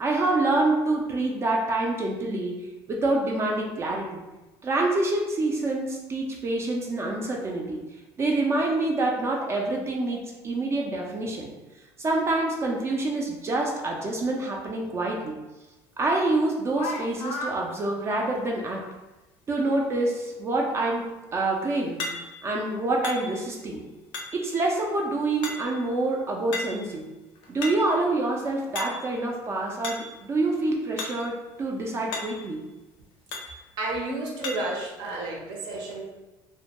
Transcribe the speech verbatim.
I have learned to treat that time gently without demanding clarity. Transition seasons teach patience in uncertainty. They remind me that not everything needs immediate definition. Sometimes confusion is just adjustment happening quietly. I use those phases to observe rather than act, to notice what I'm uh, craving and what I'm resisting. It's less about doing and more about sensing. Do you allow yourself that kind of pass, or do you feel pressure to decide quickly? I used to rush uh, like decision